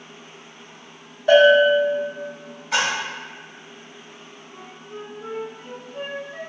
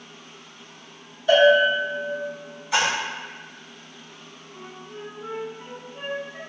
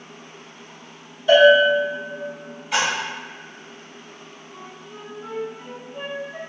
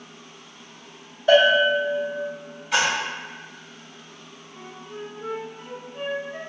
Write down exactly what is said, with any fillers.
(no speech)